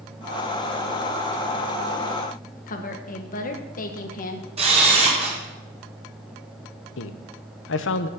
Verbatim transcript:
Cover a buttered baking pan. I found